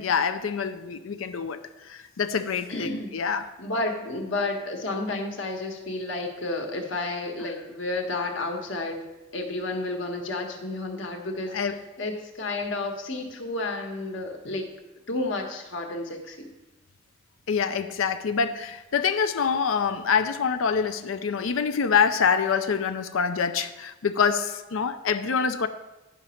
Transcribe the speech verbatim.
Yeah, everything will we, we can do it. That's a great thing. Yeah. But but sometimes I just feel like uh, if I like wear that outside, everyone will gonna judge me on that because I, it's kind of see through and uh, like too much hot and sexy. yeah, exactly. But the thing is, no, um, I just want to tell you, let let you know, even if you wear sari, also everyone is gonna judge because no, everyone is got.